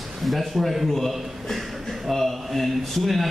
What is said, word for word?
That's where I grew up, uh, and soon enough